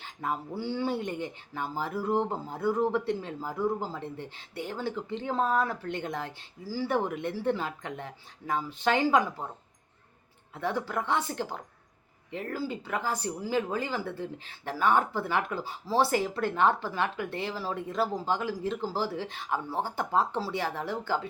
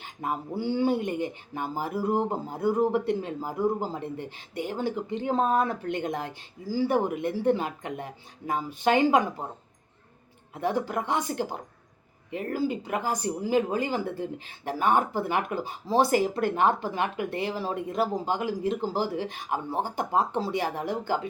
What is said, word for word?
நாம் உண்மையிலேயே நாம் மறுரூபம் மறுரூபத்தின் மேல் மறுரூபம் அடைந்து தேவனுக்கு பிரியமான பிள்ளைகளாய் இந்த ஒரு லெந்து நாட்களில் நாம் ஷைன் பண்ண போகிறோம். அதாவது பிரகாசிக்க போகிறோம். எழும்பி பிரகாசி, உண்மையில் ஒளி வந்தது. இந்த நாற்பது நாட்களும் மோசே எப்படி நாற்பது நாட்கள் தேவனோடு இரவும் பகலும் இருக்கும்போது அவன் முகத்தை பார்க்க முடியாத அளவுக்கு அபி